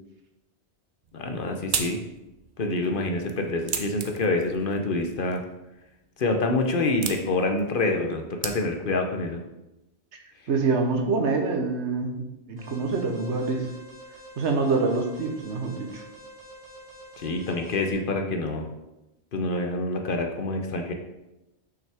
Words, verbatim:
Ah, no, así sí. Pues digo, imagínese perderse. Yo siento que a veces uno de turista se nota mucho y le cobran re duro. Toca tener cuidado con eso. Pues íbamos con él, él, él conocerá lugares, o sea, nos dará los tips, mejor dicho. Sí, también qué decir para que no, pues no le vean la cara como de extranjero.